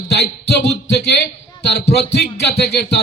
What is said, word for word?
দায়িত্ববোধ থেকে, তার প্রতিজ্ঞা থেকে, তার